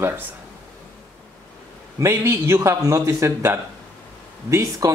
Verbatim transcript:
versa. Maybe you have noticed that this